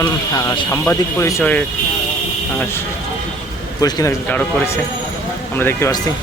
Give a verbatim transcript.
সাংবাদিক পরিচয়ের পরিষ্কার গাঢ় করেছে আমরা দেখতে পাচ্ছি।